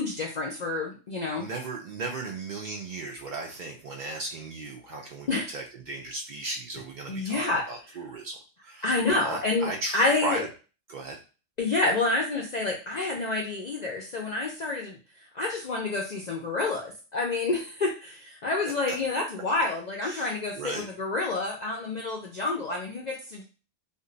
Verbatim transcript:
huge difference for, you know. Never, never in a million years would I think when asking you, how can we protect endangered species, are we going to be talking yeah. about tourism? I know. You know and I, I try I, to, go ahead. Yeah, well, I was going to say, like, I had no idea either. So when I started, I just wanted to go see some gorillas. I mean, I was like, you know, that's wild. Like, I'm trying to go sit right. with a gorilla out in the middle of the jungle. I mean, who gets to